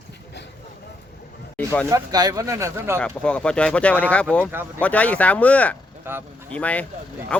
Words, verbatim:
ก่อนไก่วันนั้นน่ะสำหรับพ่อกับพ่อจอยพ่อจอยสวัสดีครับผมพ่อจอยอีกสามมื้อปีใหม่เอา